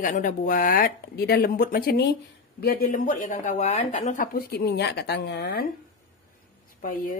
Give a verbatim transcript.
Kak Nur dah buat. Dia dah lembut macam ni. Biar dia lembut ya kawan-kawan. Kak Nur sapu sikit minyak kat tangan. Supaya